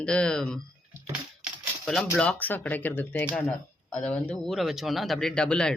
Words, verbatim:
வந்து இப்போல்லாம் பிளாக்ஸாக கிடைக்கிறது தேங்காய் நார். அதை வந்து ஊற வச்சோன்னா அது அப்படியே டபுள் ஆகிடும்.